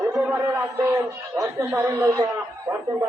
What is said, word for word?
উপরে রাখবেন